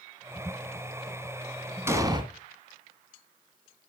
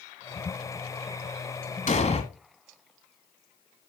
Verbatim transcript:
(no speech)